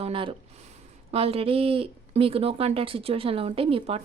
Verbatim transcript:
ఉన్నారు. ఆల్రెడీ మీకు no contact సిచ్యువేషన్లో ఉంటే మీ పార్ట్నర్